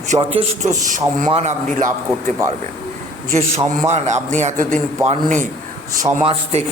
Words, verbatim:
যথেষ্ট সম্মান আপনি লাভ করতে পারবেন, যে সম্মান আপনি এতদিন পাননি সমাজ থেকে,